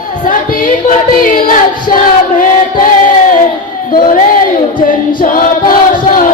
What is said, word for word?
ষাটি কোটি লাখ भेटे গড়ে উঠেন শত